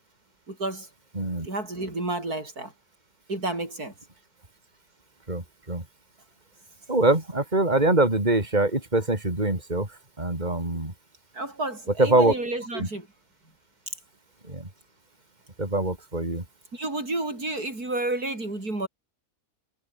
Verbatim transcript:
because Mm, you have to live the mad lifestyle, if that makes sense. true, true. Oh, well, I feel at the end of the day, sure, each person should do himself, and um, Of course, whatever even in works for you. relationship, Yeah, whatever works for you. you would you would you if you were a lady, would you